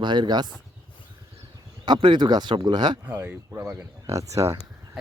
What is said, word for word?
ভাইয়ের গাছ, আপনারই তো গাছ সবগুলো? হ্যাঁ, পুরো বাগান। আচ্ছা,